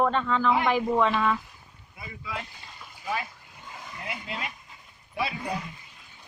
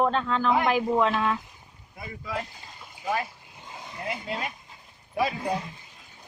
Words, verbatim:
นะคะน้องใบบัวนะคะ